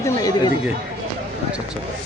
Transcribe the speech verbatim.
এদিকে আচ্ছা আচ্ছা